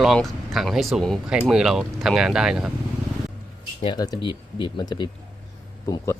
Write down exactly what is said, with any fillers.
รองถังให้สูงให้มือเราทำงานได้นะครับเนี่ยเราจะบีบบีบมันจะบีบปุ่มกด